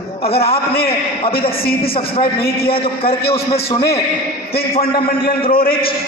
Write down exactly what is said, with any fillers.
अगर आपने अभी तक सी पी सब्सक्राइब नहीं किया है तो करके उसमें सुने think fundamental and grow rich.